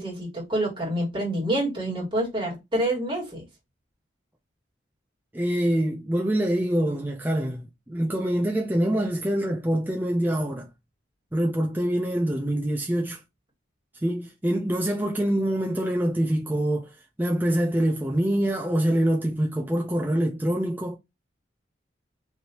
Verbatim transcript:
necesito colocar mi emprendimiento y no puedo esperar tres meses. Eh, vuelvo y le digo, doña Karen, el inconveniente que tenemos es que el reporte no es de ahora, el reporte viene del dos mil dieciocho, ¿sí? En- no sé por qué en ningún momento le notificó la empresa de telefonía o se le notificó por correo electrónico.